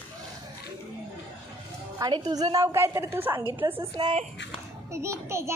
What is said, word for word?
आणि तुझं नाव काय तर तू सांगितलंसच नाही.